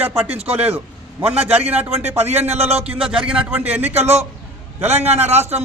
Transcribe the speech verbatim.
పట్టించుకోలేదు. మొన్న జరిగినటువంటి పదిహేను నెలల్లో కింద జరిగినటువంటి ఎన్నికల్లో తెలంగాణ రాష్ట్రం